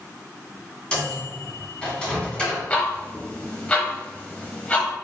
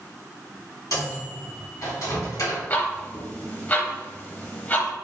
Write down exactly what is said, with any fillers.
(no speech)